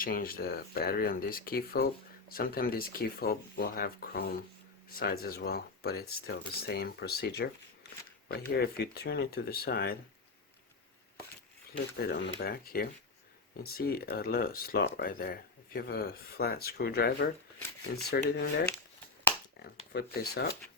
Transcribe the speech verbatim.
change the battery on this key fob. Sometimes this key fob will have chrome sides as well, but it's still the same procedure. Right here, if you turn it to the side, flip it on the back here, you can see a little slot right there. If you have a flat screwdriver, insert it in there and flip this up,